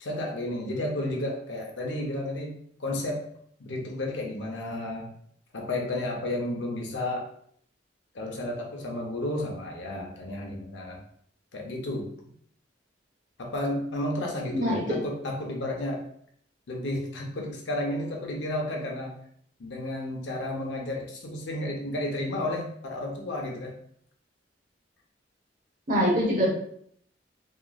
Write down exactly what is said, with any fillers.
Bisa nggak gini? Jadi aku juga kayak tadi bilang tadi konsep berhitung tadi kayak gimana? Apa yang tanya apa yang belum bisa? Kalau misalnya takut sama guru sama ayah, tanya gimana? Kayak gitu. Apa memang terasa gitu? Nah itu Takut takut ibaratnya lebih takut sekarang ini takut dihiraukan karena dengan cara mengajar itu sering nggak nggak diterima oleh para orang tua gitu kan. nah itu juga